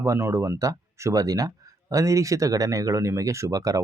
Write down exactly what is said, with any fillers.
ಲಾಭ ನೋಡುವಂಥ ಶುಭ ದಿನ. ಅನಿರೀಕ್ಷಿತ ಘಟನೆಗಳು ನಿಮಗೆ ಶುಭಕರ